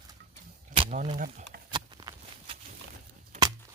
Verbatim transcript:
นอนนึงครับ